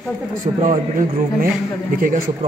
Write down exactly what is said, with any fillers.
सुप्रा orbital groove में दिखेगा सुप्रा